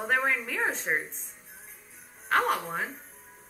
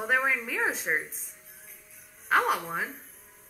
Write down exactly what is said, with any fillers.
Oh, they're wearing mirror shirts. I want one.